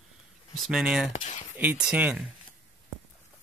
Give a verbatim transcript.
WrestleMania eighteen.